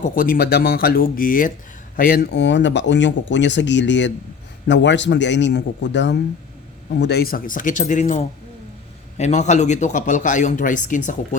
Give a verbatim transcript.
kuko ni madam mga kalugit. Ayan o, nabaon yung kuko niya sa gilid. Na warts man di ay ni mong kuko dam. Amo dai sakit. Sakit siya diri no. Ay mga kalugit o, kapal kaayo ang dry skin sa kuko.